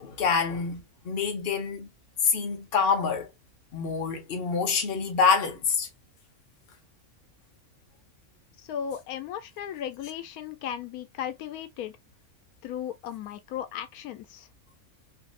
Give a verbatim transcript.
can make them seem calmer, more emotionally balanced. So, emotional regulation can be cultivated through a micro actions.